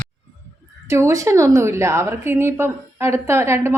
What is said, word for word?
ട്യൂഷനൊന്നുമില്ല അവർക്ക്. ഇനിയിപ്പം അടുത്ത രണ്ട്